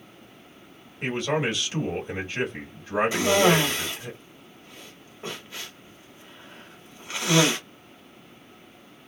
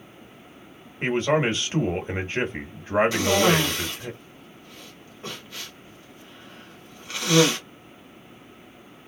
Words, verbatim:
He was on his stool in a jiffy, driving away with his head.